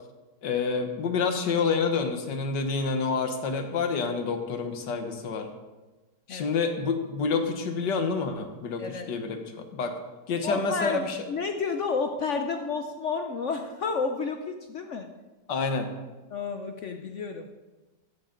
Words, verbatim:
Ee, bu biraz şey olayına döndü. Senin dediğin hani o arz talep var ya hani doktorun bir saygısı var. Evet. Şimdi bu Blok üçü biliyorsun değil mi? Hani Blok üç diye Evet. bir rapçi var. Bak geçen O mesela bir per şey... ne diyordu? O perde mosmor mu? O blok hiç değil mi? Aynen. Aa, okey biliyorum.